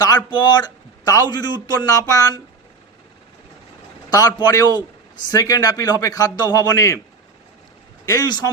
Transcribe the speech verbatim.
তারপর তাও যদি উত্তর না পান তারপরেও সেকেন্ড অ্যাপিল হবে খাদ্য ভবনে। এই